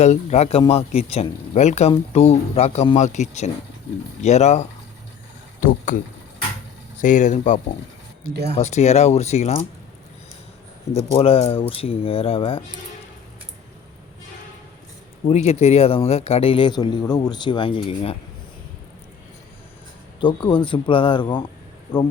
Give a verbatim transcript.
Rakkamma kitchen. Welcome to Rakkamma kitchen. எறா தொக்கு செய்கிறதுன்னு பார்ப்போம். ஃபஸ்ட்டு எறா உரிச்சிக்கலாம். இந்த போல் உரிச்சிக்கோங்க எறாவை. உரிக்க தெரியாதவங்க கடையிலே சொல்லி கூட உரித்து வாங்கிக்கோங்க. தொக்கு வந்து சிம்பிளாக தான் இருக்கும். ரொம்ப